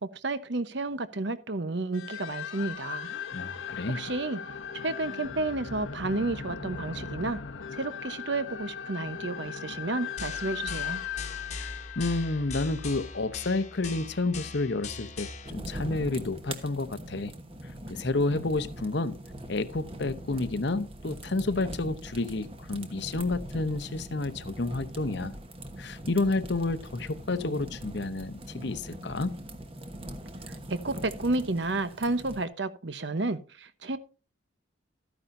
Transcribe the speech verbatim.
업사이클링 체험 같은 활동이 인기가 많습니다. 어, 그래? 혹시 최근 캠페인에서 반응이 좋았던 방식이나 새롭게 시도해보고 싶은 아이디어가 있으시면 말씀해 주세요. 음, 나는 그 업사이클링 체험 부스를 열었을 때 좀 참여율이 높았던 것 같아. 그 새로 해보고 싶은 건 에코백 꾸미기나 또 탄소 발자국 줄이기 그런 미션 같은 실생활 적용 활동이야. 이런 활동을 더 효과적으로 준비하는 팁이 있을까? 에코백 꾸미기나 탄소 발자국 미션은